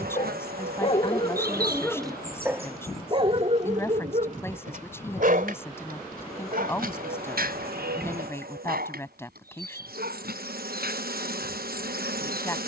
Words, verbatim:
and fight unblushing assertions, vengeance, in reference to places which he had been innocent enough to think would always be stirred, at any rate without direct application. Chapter